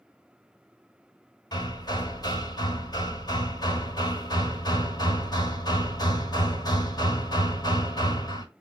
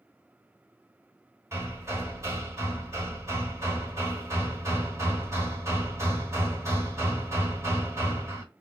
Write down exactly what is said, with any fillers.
(no speech)